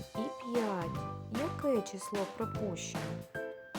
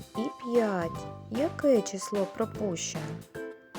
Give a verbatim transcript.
і п'ять. Яке число пропущено?